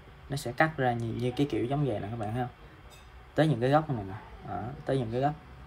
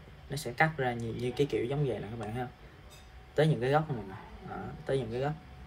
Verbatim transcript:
nó sẽ cắt ra như, như cái kiểu giống vậy nè các bạn thấy không, tới những cái góc này nè, tới những cái góc